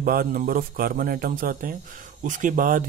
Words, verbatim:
बाद number of carbon atoms आते हैं, उसके बाद